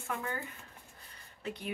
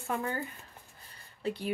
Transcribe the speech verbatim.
summer, like you